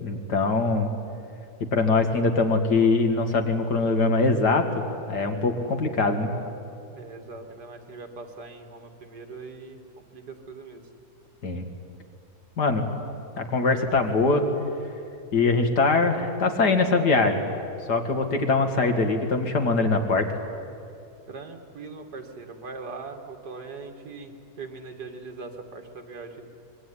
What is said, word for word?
Então, e para nós que ainda estamos aqui e não sabemos o cronograma exato, é um pouco complicado, né? É, exato. Ainda mais que ele vai passar em Roma primeiro e complica as coisas mesmo. Sim. Mano, a conversa tá boa e a gente tá, tá saindo essa viagem. Só que eu vou ter que dar uma saída ali, que estão me chamando ali na porta. Tranquilo, meu parceiro. Vai lá, o Torinho, a gente termina de agilizar essa parte da viagem.